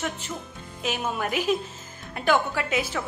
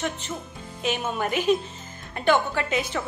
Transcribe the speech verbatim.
చొచ్చు ఏమో మరి, అంటే ఒక్కొక్క టేస్ట్